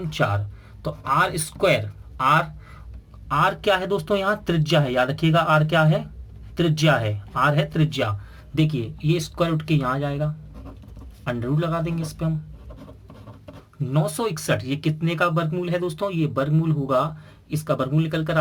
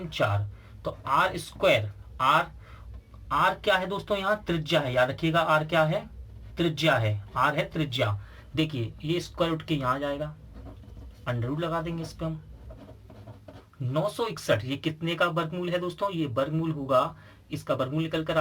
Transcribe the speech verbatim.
चार, तो are square, are are क्या है दोस्तों, यहाँ त्रिज्या है, याद रखिएगा आर क्या है, त्रिज्या है, आर है त्रिज्या। देखिए ये स्क्वायर उठ के यहाँ जाएगा, अंडर रूट लगा देंगे इस पे हम, नौ सौ इकसठ ये कितने का वर्गमूल है दोस्तों, ये वर्गमूल होगा, इसका वर्गमूल निकल कर